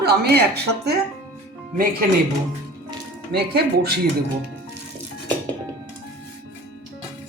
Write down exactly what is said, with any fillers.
আমি একসাথে মেখে নেব, মেখে বসিয়ে দেব।